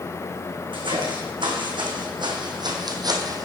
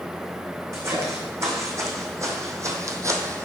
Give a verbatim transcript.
(no speech)